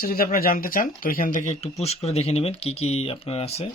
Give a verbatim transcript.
যদি আপনারা জানতে চান তো এখান থেকে একটু পুশ করে দেখে নেবেন কি কি আপনার আছে।